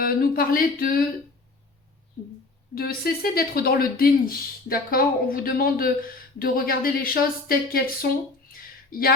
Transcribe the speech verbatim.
euh, nous parler de, de cesser d'être dans le déni, d'accord? On vous demande de, de regarder les choses telles qu'elles sont. Il y a